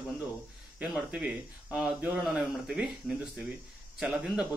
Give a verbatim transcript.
ಬಂದು ಏನ್ ಮಾಡ್ತೀವಿ, ದೇವರನ್ನ ನಾವೇನ್ ಮಾಡ್ತೀವಿ, ನಿಂದಿಸ್ತೀವಿ. ಛಲದಿಂದ